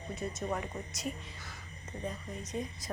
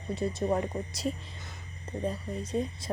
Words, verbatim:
পুজোর জোগাড় করছি। তো দেখো এই যে